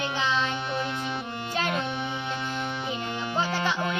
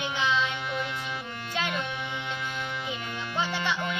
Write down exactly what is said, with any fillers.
গান করেছি উচ্চারণ, তেরঙ্গা পতাকা উড়ে